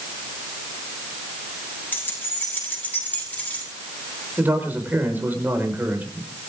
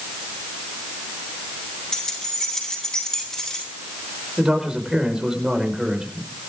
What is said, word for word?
The doctor's appearance was not encouraging.